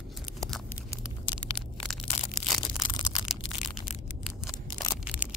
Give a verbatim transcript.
(no speech)